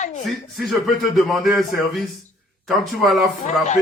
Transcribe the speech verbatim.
Si, si je peux te demander un service, quand tu vas la frapper,